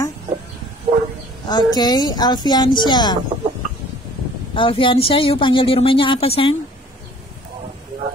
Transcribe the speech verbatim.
Oke, okay, Alfiansyah. Alfiansyah, yuk panggil di rumahnya apa, sayang?